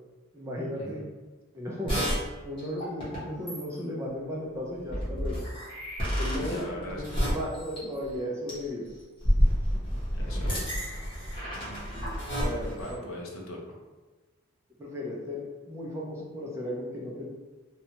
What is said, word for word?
Imagínate, no, uno, uno no se le manda un manotazo y ya hasta luego. Un rato todavía es horrible. Eso es. Vale, pues es tu turno. ¿Qué prefieres? ¿Ser muy famoso por hacer algo que no te